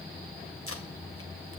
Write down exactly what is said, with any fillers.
(no speech)